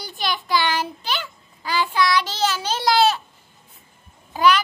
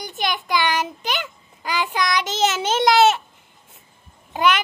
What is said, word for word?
చేస్తారంటే సాడీ అని